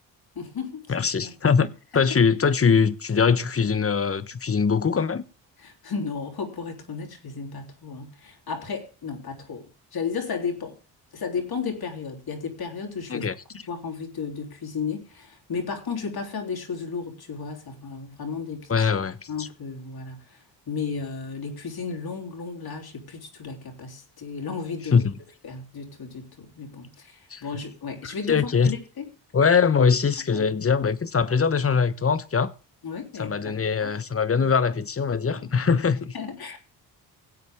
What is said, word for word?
Merci. Toi, tu, toi, tu, tu dirais que tu cuisines, euh, tu cuisines beaucoup quand même? Non, pour être honnête, je cuisine pas trop, hein. Après, non, pas trop. J'allais dire, ça dépend. Ça dépend des périodes. Il y a des périodes où je vais vraiment Ok. avoir envie de, de cuisiner. Mais par contre, je vais pas faire des choses lourdes, tu vois. Ça va vraiment des petites Ouais, choses ouais. simples, voilà. Mais euh, les cuisines longues, longues, là, j'ai plus du tout la capacité, l'envie de, de le faire, du tout, du tout. Mais bon, bon, je, ouais, je vais Ok, devoir te ok. laisser. Ouais, moi aussi, ce que j'allais te dire. Bah écoute, c'était un plaisir d'échanger avec toi en tout cas. Ouais, Ça m'a donné, euh, ça m'a bien ouvert l'appétit, on va dire.